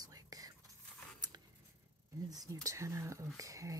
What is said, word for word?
like, is Nutella okay?